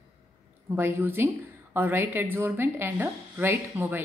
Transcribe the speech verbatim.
by using a right adsorbent and a right mobile.